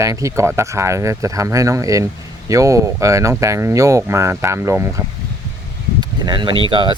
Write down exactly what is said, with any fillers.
แตงที่เกาะตะข่ายจะทำให้น้องเอ็นโยกเออน้องแตงโยกมาตามลมครับฉะนั้นวันนี้ก็